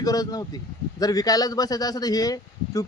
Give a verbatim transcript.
गरज नव्हती. जर विकायलाच बसायचं असं तर हे चूक